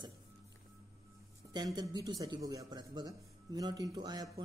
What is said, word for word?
त्यानंतर B to साठी बघूया परत बघा V not into I upon